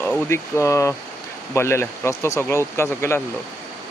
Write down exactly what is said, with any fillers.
उदीक भरलेलें, रस्तो सगळो उदका सकयल आसलो.